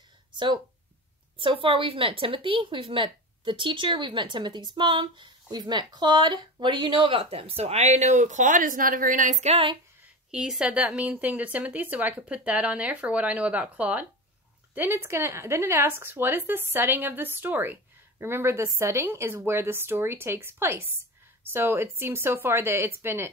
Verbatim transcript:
So, so far we've met Timothy, we've met the teacher, we've met Timothy's mom, we've met Claude. What do you know about them? So I know Claude is not a very nice guy. He said that mean thing to Timothy, so I could put that on there for what I know about Claude. Then it's gonna, then it asks, what is the setting of the story? Remember, the setting is where the story takes place. So it seems so far that it's been